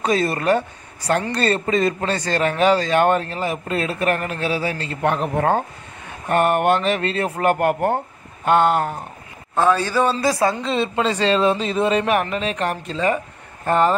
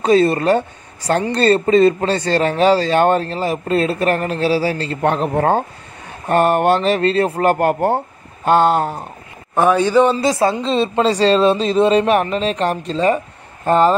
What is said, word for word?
கையூரில் சங்கு எப்படி விற்பனை செய்கிறாங்க, அதை வியாபாரிங்கள்லாம் எப்படி எடுக்கிறாங்கங்கிறத இன்றைக்கி பார்க்க போகிறோம். வாங்க வீடியோ ஃபுல்லாக பார்ப்போம். இதை வந்து சங்கு விற்பனை செய்கிறத வந்து இதுவரையுமே அண்ணனே காமிக்கல. அதான்